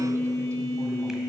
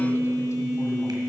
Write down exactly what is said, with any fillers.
forty-one.